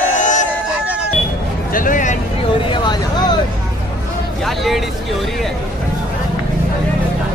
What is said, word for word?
चलो एंट्री हो रही है वहाँ, यार लेडीज की हो रही है।